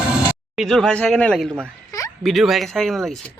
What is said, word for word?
বিদুৰ ভাই চাই কেনে লাগিল তোমাৰ? বিদুৰ ভাই চাই কেনে লাগিছে?